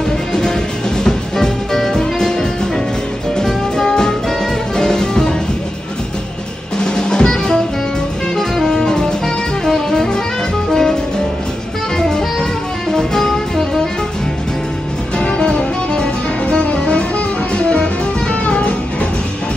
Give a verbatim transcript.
(no speech)